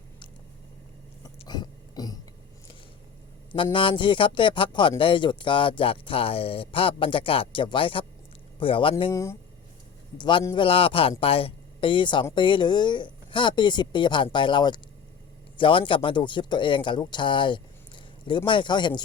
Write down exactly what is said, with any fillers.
นานๆทีครับได้พักผ่อนได้หยุดก็อยากถ่ายภาพบรรยากาศเก็บไว้ครับเผื่อวันหนึ่งวันเวลาผ่านไปปีสองปีหรือห้าปีสิบปีผ่านไปเราย้อนกลับมาดูคลิปตัวเองกับลูกชายหรือไม่เขาเห็น